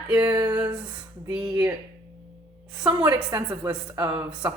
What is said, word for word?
is the somewhat extensive list of supplements